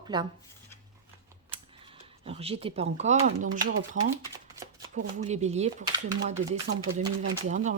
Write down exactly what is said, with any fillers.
Là. Alors j'y étais pas encore, donc je reprends pour vous les béliers pour ce mois de décembre deux mille vingt et un dans